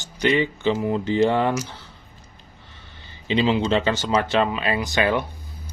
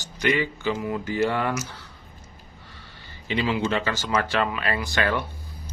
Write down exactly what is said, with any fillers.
stick, kemudian ini menggunakan semacam engsel